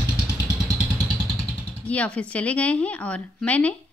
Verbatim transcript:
ये ऑफिस चले गए हैं और मैंने